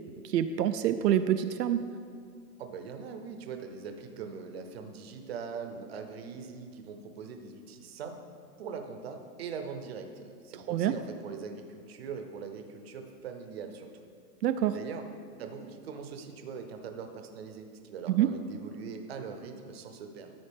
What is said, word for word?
qui est pensé pour les petites fermes? Oh bah, il y en a, oui, tu vois, tu as des applis comme euh, La Ferme Digitale ou AgriEasy qui vont proposer des outils simples pour la compta et la vente directe. C'est Trop pensé en fait bien. pour les agricultures et pour l'agriculture familiale surtout. D'accord. D'ailleurs, tu as beaucoup qui commencent aussi, tu vois, avec un tableur personnalisé, ce qui va leur permettre Mmh. d'évoluer à leur rythme sans se perdre.